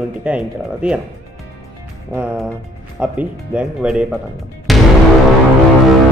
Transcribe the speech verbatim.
ටික අයින් කරලා තියෙනවා. අපි දැන් වැඩේ පටන් ගමු.